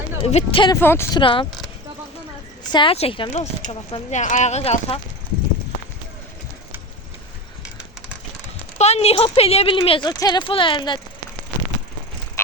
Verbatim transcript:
Bir telefonu tuturam. Sənə çəkirəm, nə olsun qabaqdan, yəni ayağa qalsaq. Bunny hop eləyə bilməyəcək, telefon əlində.